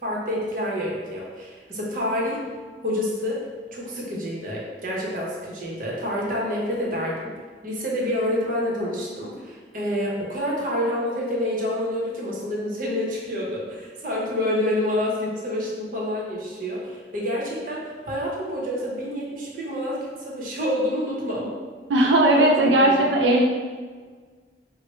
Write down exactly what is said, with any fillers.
farklı etkiler yaratıyor. Mesela tarih hocası çok sıkıcıydı. Gerçekten sıkıcıydı. Tarihten nefret ederdim. Lisede bir öğretmenle tanıştım. Ee, o kadar tarih anlatırken heyecanlanıyordu ki masaların üzerine çıkıyordu. Sanki böyle böyle Malazgirt Savaşı'nı falan yaşıyor. Ve gerçekten hayatım boyunca mesela bin yetmiş bir Malazgirt Savaşı olduğunu unutmam. Evet gerçekten el